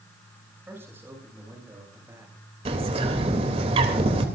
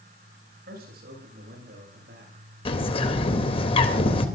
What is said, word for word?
First, let's open the window at the back.